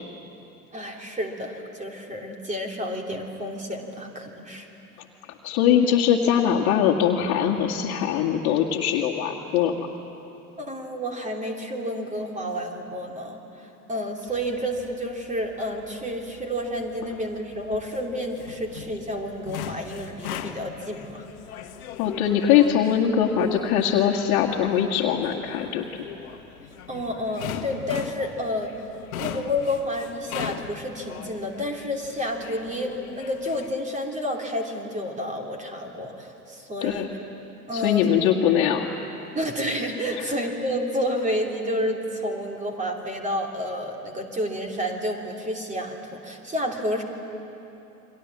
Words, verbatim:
哎，是的，就是减少一点风险吧，可能是。所以就是加拿大的东海岸和西海岸，你都就是有玩过了吗？嗯，我还没去温哥华玩过呢。嗯，所以这次就是嗯去去洛杉矶那边的时候，顺便就是去一下温哥华，因为离得比较近嘛。哦，对，你可以从温哥华就开车到西雅图，然后一直往南开，对不对？嗯嗯，对，但是呃，那个温哥华离西雅图是挺近的，但是西雅图离那个旧金山就要开挺久的，我查过，所对，以嗯，所以你们就不那样。对，所以就坐飞机就是从温哥华飞到呃那个旧金山，就不去西雅图。西雅图